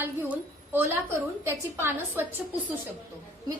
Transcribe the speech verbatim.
घेऊन ओला करून त्याची पानं स्वच्छ पुसू शकतो.